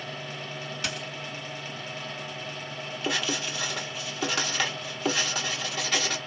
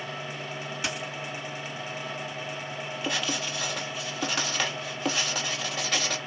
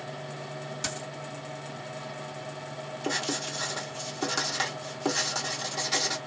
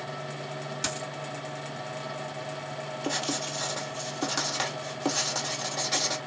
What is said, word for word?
(no speech)